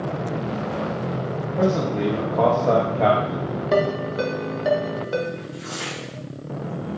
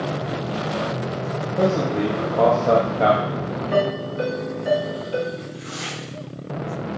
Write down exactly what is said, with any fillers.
Presently, a bus stop happened.